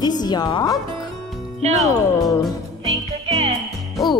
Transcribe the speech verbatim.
Is yak? No. Think again. Ooh.